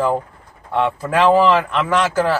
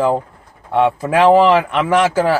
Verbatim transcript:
So, uh, from now on, I'm not gonna